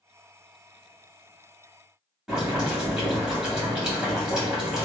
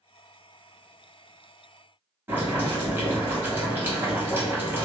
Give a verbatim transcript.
(no speech)